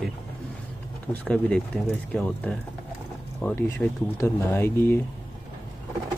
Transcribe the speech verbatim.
तो उसका भी देखते हैं गाइस क्या होता है। और ये शायद कबूतर ना आएगी ये